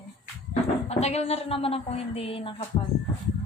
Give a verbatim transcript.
Matagal na rin naman ako hindi nakapag